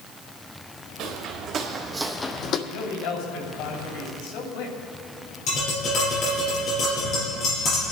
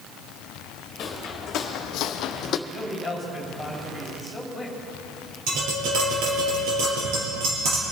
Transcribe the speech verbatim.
Nobody else could have gone for me. It's so quick.